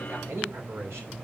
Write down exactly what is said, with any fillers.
without any preparation.